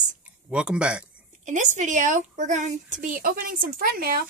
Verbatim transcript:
Welcome back. In this video, we're going to be opening some friend mail